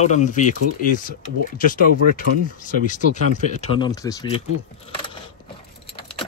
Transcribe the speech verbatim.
Load on the vehicle is just over a ton, so we still can fit a ton onto this vehicle.